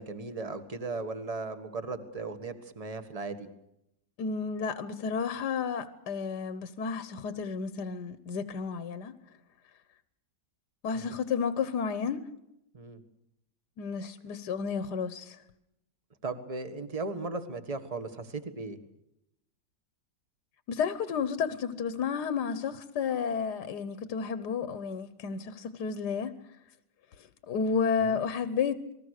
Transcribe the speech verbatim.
جميلة أو كده والّا مجرد أغنية بتسمعيها في العادي؟ إمم، لأ بصراحة آآ باسمعها عشان خاطر مثلًا ذكرى معيّنة، وعشان إمم، خاطر موقف معيّن، إمم. مش بس أغنية وخلاص. طب أنتِ أول مرّة سمعتيها خالص حسيتِ بإيه؟ بصراحة كنت مبسوطة كنت كنت باسمعها مع شخص آه، يعني كنت باحبه أو يعني كان شخص close ليّا و إمم. وحبيت